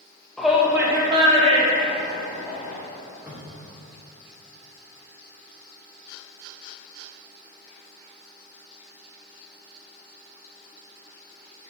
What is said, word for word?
Over humanity!